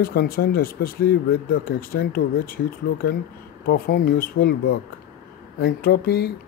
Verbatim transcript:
is concerned especially with the extent to which heat flow can perform useful work. Entropy